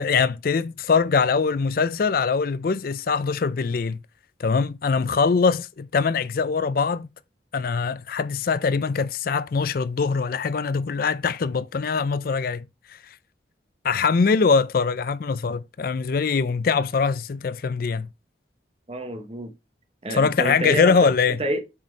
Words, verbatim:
يعني ابتديت اتفرج على اول مسلسل، على اول جزء الساعه حداشر بالليل. تمام، انا مخلص الثمان اجزاء ورا بعض. انا لحد الساعه تقريبا كانت الساعه اتناشر الظهر ولا حاجه، وانا ده كله قاعد تحت البطانيه عمال اتفرج عليه. احمل واتفرج، احمل واتفرج. انا بالنسبه لي ممتعه بصراحه الست افلام دي يعني. اه مظبوط. انا اتفرجت انت على انت حاجه ايه غيرها ولا اصلا انت ايه؟ ايه